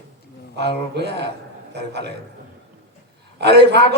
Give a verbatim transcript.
pal gue ya dari pal itu. Ada